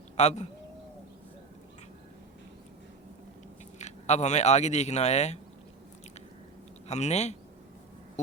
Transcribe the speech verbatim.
अब अब हमें आगे देखना है, हमने